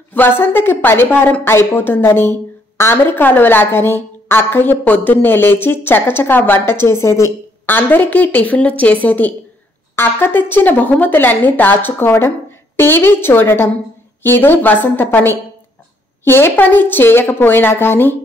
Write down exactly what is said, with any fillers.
వసంతకి పనిభారం అయిపోతుందని అమెరికాలో లాగానే అక్కయ్య పొద్దున్నే లేచి చకచకా వంట చేసేది, అందరికీ టిఫిన్లు చేసేది. అక్క తెచ్చిన బహుమతులన్నీ దాచుకోవడం, టీవీ చూడటం ఇదే వసంత పని. ఏ పని చేయకపోయినా గాని